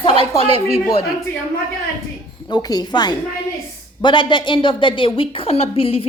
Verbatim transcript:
how I call everybody. Auntie, I'm not your auntie. Okay, fine. This is my niece. But at the end of the day, we cannot be living